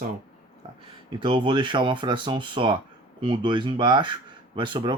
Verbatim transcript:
fração. Tá? Então eu vou deixar uma fração só com o dois embaixo, vai sobrar